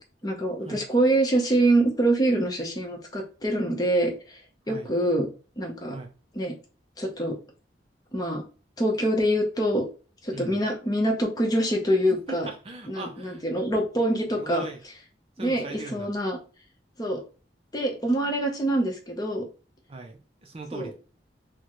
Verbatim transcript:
なんか私こういう写真、プロフィールの写真を使ってるので、よくなんかね、ちょっとまあ東京で言うとちょっとみな港区女子というかな、なんていうの、六本木とかねいそうな、そうって思われがちなんですけど、はい、その通り。そう